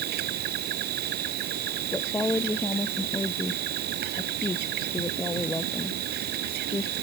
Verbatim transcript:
But solid was almost an orgy. A feast, he was all welcome. Feast